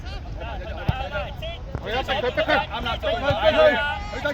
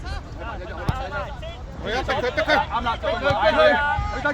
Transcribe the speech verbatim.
I'm not going to